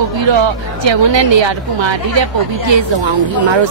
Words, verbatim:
ပြီးတော့ကျယ်ဝန်းတဲ့နေရာတစ်ခုမှာဒီတဲ့ပုံပြီးပြေဆုံးအောင်ဒီမှာ